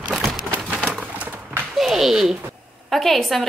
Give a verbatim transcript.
Yay! Okay, so I'm